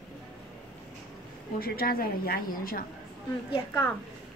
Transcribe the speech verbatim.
我是扎在了牙龈上。嗯 ，yeah， gum。